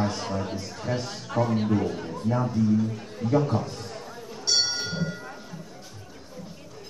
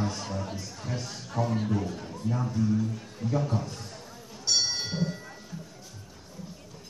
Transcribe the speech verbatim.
Zweites Testkommando Nadine Jonkers.